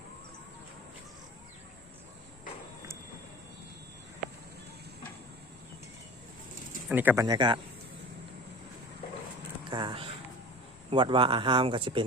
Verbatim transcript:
อันนี้กับบรรยากาศวัดว่าอาหารก็จะเป็น